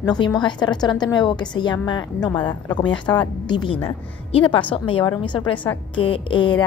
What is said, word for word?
nos fuimos a este restaurante nuevo que se llama Nómada. La comida estaba divina. Y de paso me llevaron mi sorpresa, que era